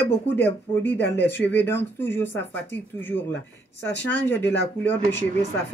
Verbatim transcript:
beaucoup de produits dans les cheveux, donc toujours ça fatigue toujours là. Ça change de la couleur de cheveux, ça fait